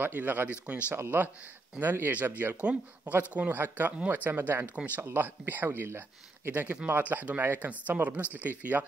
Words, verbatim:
الا غادي تكون ان شاء الله نال الاعجاب ديالكم وغتكونوا هكا معتمده عندكم ان شاء الله بحول الله. اذا كيف ما غتلاحظوا معايا كنستمر بنفس الكيفيه